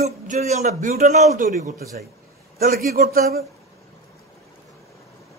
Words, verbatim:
যদি আমরা বিউটানল তৈরি করতে চাই তাহলে কি করতে হবে?